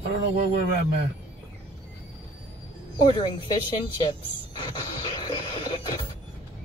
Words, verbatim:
I don't know where we're at, man. Ordering fish and chips.